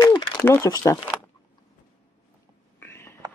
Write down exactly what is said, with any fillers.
Ooh, lots of stuff.